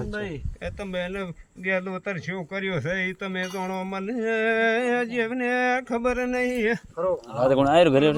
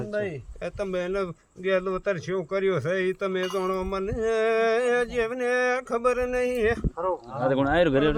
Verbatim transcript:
નહીં એ તમે ગેલો તાર શું કર્યો છે એ તમે જાણો મને જીવને ખબર નહીં